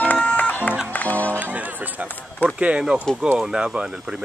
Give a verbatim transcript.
En el first half. ¿Por qué no jugó Nava en el primer